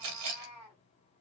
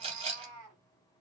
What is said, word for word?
(no speech)